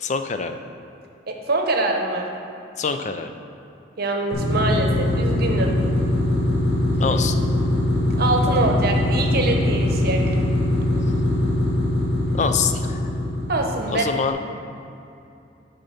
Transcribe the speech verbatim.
Son karar. E, son karar mı? Son karar. Yanlış maalesef. Üzgünüm. Olsun. Altın olacak. İlk ele değişecek. Olsun. Olsun be. O zaman